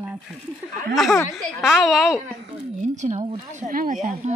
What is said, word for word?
Ah, wow.